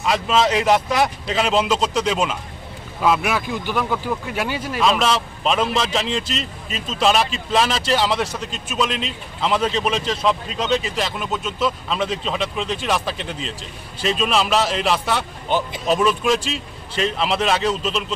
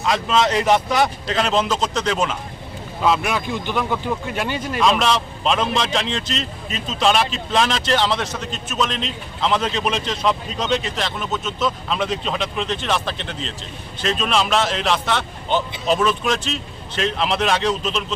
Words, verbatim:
আমরা এই রাস্তা এখানে বন্ধ করতে দেব না। আপনারা কি উদ্বোধন কর্তৃপক্ষকে জানিয়েছেন? আমরা বারংবার জানিয়েছি, কিন্তু তারা কি প্ল্যান আছে আমাদের সাথে কিচ্ছু বলেনি। আমাদেরকে বলেছে সব ঠিক হবে, কিন্তু এখনো পর্যন্ত আমরা দেখছি হঠাৎ করে দেখছি রাস্তা কেটে দিয়েছে। সেই জন্য আমরা এই রাস্তা অবরোধ করেছি। সেই আমাদের আগে উদ্বোধন